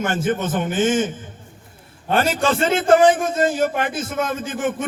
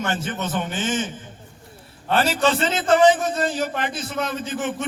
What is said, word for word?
मान्छे बसाउने अनि कसरी तपाईको चाहिँ यो पार्टी सभापतिको